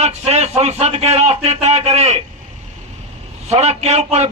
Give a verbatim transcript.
से संसद के रास्ते तय करे, सड़क के ऊपर